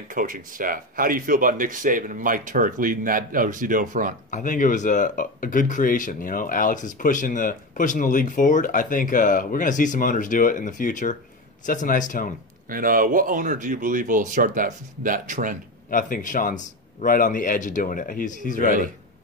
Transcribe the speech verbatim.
coaching staff. How do you feel about Nick Saban and Mike Turk leading that O C D O front? I think it was a, a good creation. You know, Alex is pushing the pushing the league forward. I think uh, we're going to see some owners do it in the future. It sets a nice tone. And uh, what owner do you believe will start that that trend? I think Sean's right on the edge of doing it. He's he's really? ready.